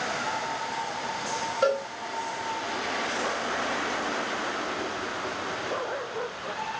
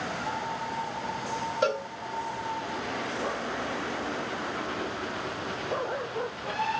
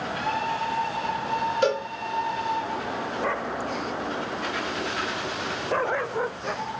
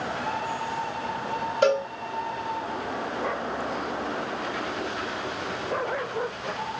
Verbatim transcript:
(no speech)